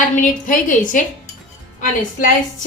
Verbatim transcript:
ચાર મિનિટ થઈ ગઈ છે અને સ્લાઇસ